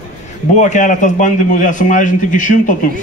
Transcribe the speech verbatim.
Buvo keletas bandymų ją sumažinti iki šimto tūkstančių.